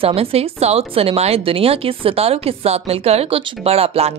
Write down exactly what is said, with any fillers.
समय से साउथ सिनेमाएं दुनिया के सितारों के साथ मिलकर कुछ बड़ा प्लान